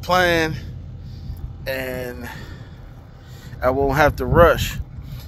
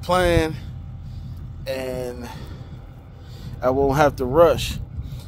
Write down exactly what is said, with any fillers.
plan and I won't have to rush.